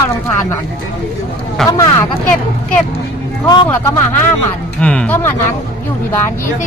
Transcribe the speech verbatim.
รำคาญมันก็มาก็เก็บเก็บห้องแล้วก็มาห้ามันก็มานั่งอยู่ที่บ้านยี่สิบ